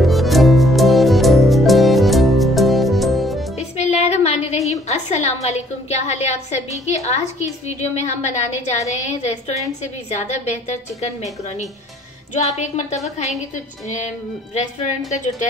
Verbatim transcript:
बिस्मिल्लाहिर्रहमानिर्रहीम, अस्सलाम वालेकुम। क्या हाल है आप सभी के। आज की इस वीडियो में हम बनाने जा रहे हैं रेस्टोरेंट से भी ज़्यादा बेहतर चिकन मैकरोनी, जो आप एक मरतबा खाएंगे तो रेस्टोरेंट का जो